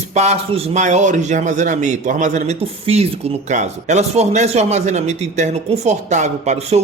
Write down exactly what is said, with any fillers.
espaços maiores de armazenamento, armazenamento físico no caso. Elas fornecem um armazenamento interno confortável para o seu